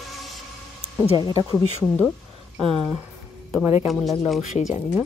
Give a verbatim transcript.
জায়গাটা খুবই সুন্দর। তোমাদের কেমন লাগলো অবশ্যই জানিও।